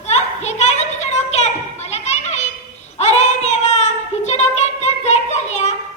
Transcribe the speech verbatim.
हे काय ग तुझ्या डोक्यात? मला काय नाही. अरे देवा, हिच्या डोक्यात तर जड झाली.